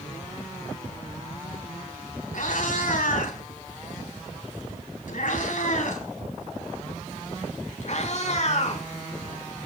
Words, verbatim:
(no speech)